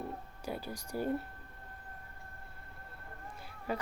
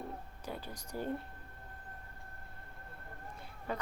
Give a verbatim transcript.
Bir daha göstereyim.